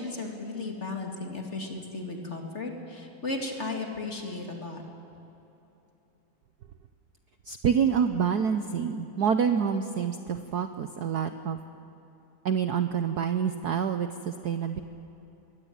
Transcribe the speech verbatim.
it's a really balancing efficiency with comfort, which I appreciate a lot. Speaking of balancing, modern homes seems to focus a lot of I mean on combining style with sustainability.